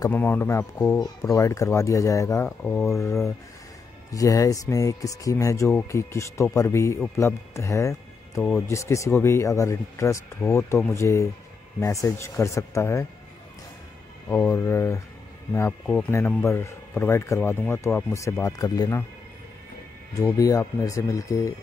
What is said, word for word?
कम amount में आपको provide करवा दिया जाएगा। और यह इसमें एक स्कीम है जो कि किस्तों पर भी उपलब्ध है। तो जिस किसी को भी अगर इंटरेस्ट हो तो मुझे मैसेज कर सकता है और मैं आपको अपने नंबर प्रोवाइड करवा दूंगा, तो आप मुझसे बात कर लेना। जो भी आप मेरे से मिलके